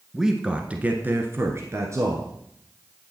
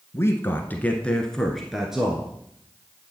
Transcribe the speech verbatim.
We've got to get there first, that's all.